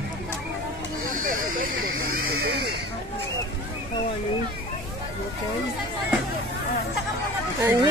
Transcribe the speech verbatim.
How are you? You okay?